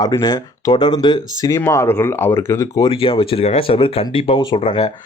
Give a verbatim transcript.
அப்படின்னு தொடர்ந்து சினிமாவர்கள் அவருக்கு வந்து கோரிக்கையாக வச்சுருக்காங்க. சில பேர் கண்டிப்பாகவும் சொல்கிறாங்க.